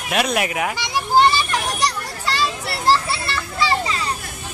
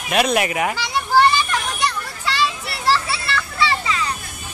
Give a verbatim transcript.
डर लग रहा है।